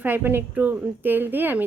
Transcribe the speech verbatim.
fry প্যানে একটু তেল দিয়ে আমি